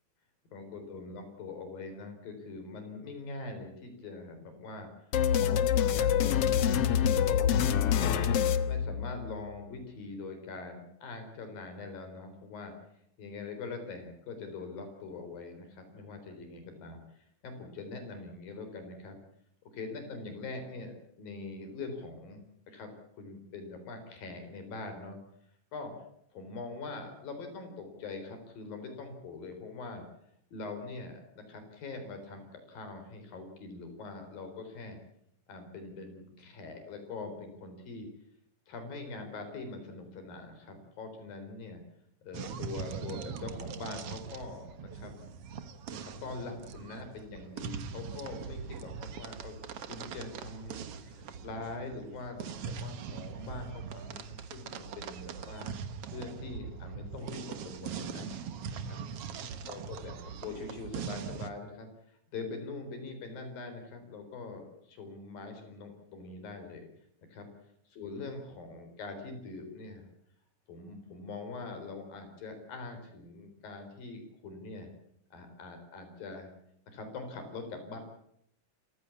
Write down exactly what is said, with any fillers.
เราก็โดนล็อกตัวเอาไว้นะ ก็คือมันไม่ง่ายเลยที่จะแบบว่า ไม่สามารถลองวิธีโดยการอ้างเจ้านายได้แล้วเนาะ เพราะว่ายังไงก็แล้วแต่ก็จะโดนล็อกตัวเอาไว้นะครับ ไม่ว่าจะยังไงก็ตาม งั้นผมจะแนะนำอย่างงี้แล้วกันนะครับ โอเค แนะนำอย่างแรกเนี่ยในเรื่องของนะครับ คุณเป็นแบบว่าแขกในบ้านเนาะ ก็ผมมองว่าเราไม่ต้องตกใจครับ คือเราไม่ต้องโกรธเลย เพราะว่าเราเนี่ยนะครับแค่มาทำกับข้าวให้เขากิน หรือว่าเราก็แค่ อ่า เป็น เป็นแขก แล้วก็เป็นคนที่ทำให้งานปาร์ตีมันสนุกสนานอะครับ เพราะฉะนั้นเนี่ย เอ่อ ตัว ตัวเจ้าของบ้านเขาก็นะครับ ต้อนรับคุณนะเป็นอย่างดี เขาก็ไม่คิดหรอกครับว่า เออ คุณจะทำร้าย หรือว่าแบบว่าของบ้านเขาพัง ซึ่งมันเป็นแบบว่าเรื่องที่ อ่า ไม่ต้องวิตกกังวลนะครับ เราก็แบบทำตัวชิล ๆ สบาย ๆ นะครับ เดินไปนู่นไปนี่ไปนั่นได้นะครับ เราก็ชมไม้ชมนกตรงนี้ได้เลยนะครับ ส่วนเรื่องของการที่ดื่มเนี่ย ผม ผมมองว่าเราอาจจะอ้างถึงการที่คุณเนี่ย อ่า อาจ อาจจะนะครับต้องขับรถกลับบ้าน